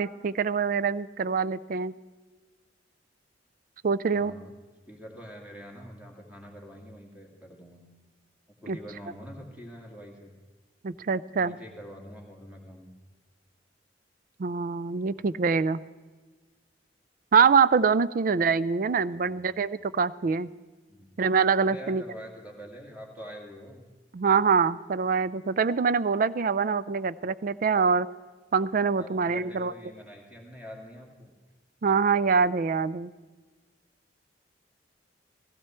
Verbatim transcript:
Speaker वगैरह भी करवा लेते हैं, सोच रही हूँ। हाँ स्पीकर तो है मेरे यहाँ ना, जहाँ पे खाना करवाएंगे वहीं पे कर दूंगा। मैं खुद ही अच्छा बनवाऊंगा ना सब चीज़ें हलवाई से। अच्छा अच्छा। नीचे ही करवा दूंगा हॉल में काम। हाँ ये ठीक रहेगा। हाँ वहां पर दोनों चीज हो जाएगी, है ना, बट जगह भी तो काफी है, फिर हमें अलग अरे अलग से यार नहीं कर। करवाया तो था पहले, आप तो आए हुए हो। हाँ हाँ करवाया तो था, तभी तो मैंने बोला कि हवन हम अपने घर पे रख लेते हैं और फंक्शन है वो आपकी तुम्हारे यहाँ बर्थडे तो करवा वहीं लेते मनाई थी हमने, याद नहीं है आपको? हैं। हाँ हाँ याद है याद है।